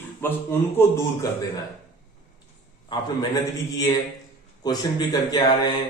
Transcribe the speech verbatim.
बस उनको दूर कर देना है। आपने मेहनत भी की है, क्वेश्चन भी करके आ रहे हैं,